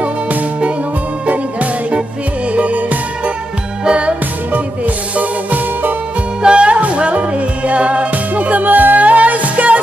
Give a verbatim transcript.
e nunca ninguém vê. Assim vivemos com alegria, nunca mais